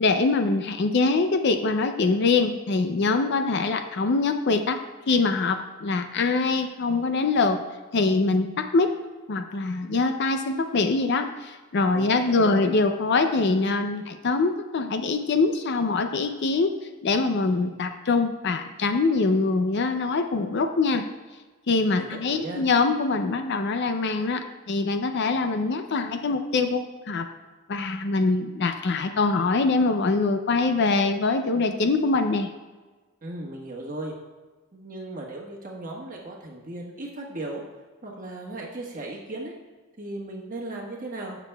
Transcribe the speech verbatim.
Để mà mình hạn chế cái việc mà nói chuyện riêng thì nhóm có thể là thống nhất quy tắc khi mà họp là ai không có đến lượt thì mình tắt mic hoặc là giơ tay xin phát biểu gì đó. Rồi á, người điều phối thì nên phải tóm tắt lại cái ý chính sau mỗi cái ý kiến để mà mình tập trung và tránh nhiều người á, nói cùng một lúc nha. Khi mà thấy nhóm của mình bắt đầu nói lan man đó thì bạn có thể là mình nhắc lại cái mục tiêu của cuộc họp và mình đặt lại câu hỏi để mà mọi người quay về với chủ đề chính của mình nè. Ừm, mình hiểu rồi. Nhưng mà nếu như trong nhóm lại có thành viên ít phát biểu hoặc là ngại chia sẻ ý kiến ấy, thì mình nên làm như thế nào